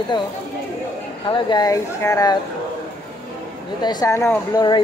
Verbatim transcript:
Ito. Hello guys, shout out. Dito tayo sa ano, Blue Ray